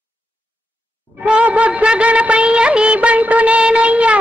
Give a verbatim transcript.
ఓ బొజ్జ గణపయ్య నీ బంటు నేనయ్యా